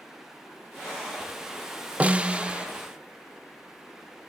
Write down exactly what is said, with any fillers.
(no speech)